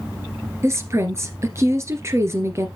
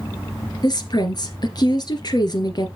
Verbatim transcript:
This prince, accused of treason against